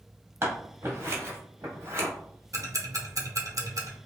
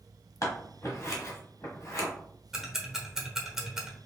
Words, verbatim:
(no speech)